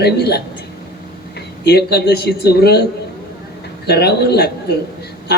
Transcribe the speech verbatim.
करावी लागते, एकादशीचं व्रत करावं लागतं.